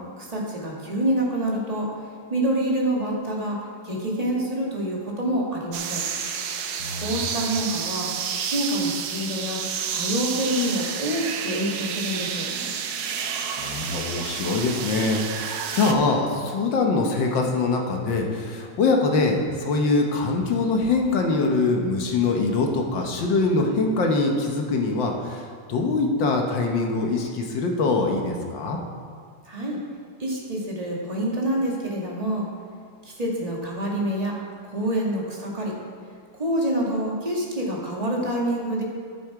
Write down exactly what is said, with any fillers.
草地が急になくなると緑色のバッタが激減するということもあります。こうした変化は進化のスピードや多様性にも大きく影響するんです。面白いですね。じゃあ、普段の生活の中で、親子でそういう環境の変化による虫の色とか種類の変化に気づくには、どういったタイミングを意識するといいですか？はい、意識するポイントなんですけれども、季節の変わり目や公園の草刈り、工事など景色が変わるタイミングで